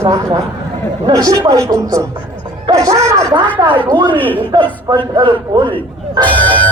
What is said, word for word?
नशीब आहे तुमचं. कशाला जाताय दोरी इथंच पंढरपुरी.